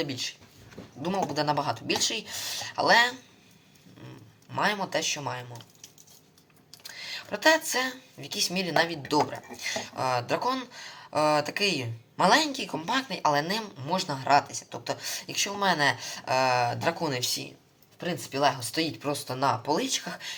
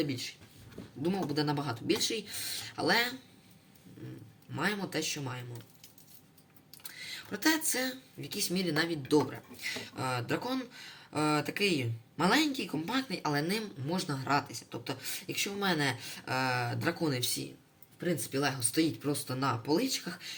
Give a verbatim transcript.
більший. Думав, буде набагато більший, але маємо те, що маємо. Проте це в якійсь мірі навіть добре. Дракон такий маленький, компактний, але ним можна гратися. Тобто, якщо в мене дракони всі, в принципі, Лего стоїть просто на поличках,